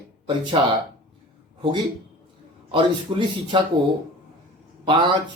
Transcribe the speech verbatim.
परीक्षा होगी और स्कूली शिक्षा को पाँच